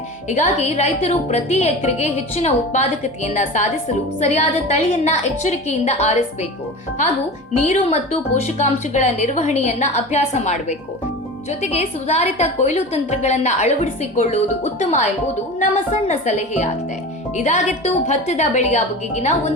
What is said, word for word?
ಹೀಗಾಗಿ ರೈತರು ಪ್ರತಿ ಎಕರೆಗೆ ಹೆಚ್ಚಿನ ಉತ್ಪಾದಕತೆಯನ್ನ ಸಾಧಿಸಲು ಸರಿಯಾದ ತಳಿಯನ್ನ ಎಚ್ಚರಿಕೆಯಿಂದ ಆರಿಸಬೇಕು ಹಾಗೂ ನೀರು ಮತ್ತು ಪೋಷಕಾಂಶಗಳ ನಿರ್ವಹಣೆಯನ್ನ ಅಭ್ಯಾಸ ಮಾಡಬೇಕು. ಜೊತೆಗೆ ಸುಧಾರಿತ ಕೊಯ್ಲು ತಂತ್ರಗಳನ್ನ ಅಳವಡಿಸಿಕೊಳ್ಳುವುದು ಉತ್ತಮ ಎಂಬುದು ನಮ್ಮ ಸಣ್ಣ ಸಲಹೆಯಾಗಿದೆ. ಇದಾಗಿತ್ತು ಭತ್ತದ ಬೆಳೆಯ ಬಗೆಗಿನ